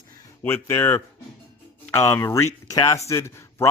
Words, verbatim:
with their um, recasted